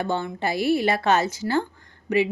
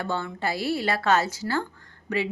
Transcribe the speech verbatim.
బాగుంటాయి ఇలా కాల్చిన బ్రెడ్